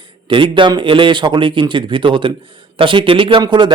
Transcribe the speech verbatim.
Telegram এলে সকলেই কিঞ্চিত ভীত হতেন। তা সেই টেলিগ্রাম খুলে